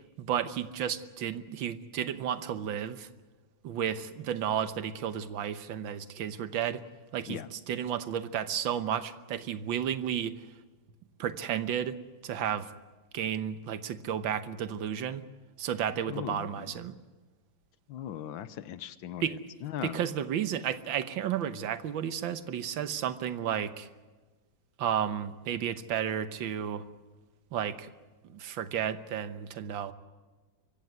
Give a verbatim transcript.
but he just did he didn't want to live with the knowledge that he killed his wife and that his kids were dead. Like he yeah. didn't want to live with that so much that he willingly pretended to have gain, like to go back into the delusion so that they would Ooh. lobotomize him. Oh, that's an interesting one. Be- oh. Because the reason, I, I can't remember exactly what he says, but he says something like, um, maybe it's better to like forget than to know.